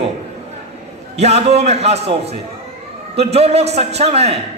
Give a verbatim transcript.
यादों में खास तौर से। तो जो लोग सक्षम हैं